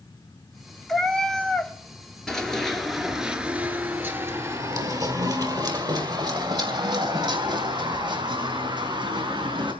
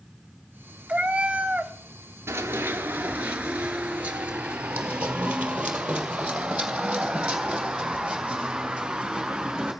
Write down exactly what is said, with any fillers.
(no speech)